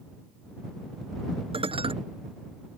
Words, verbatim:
(no speech)